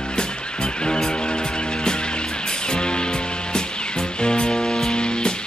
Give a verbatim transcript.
(no speech)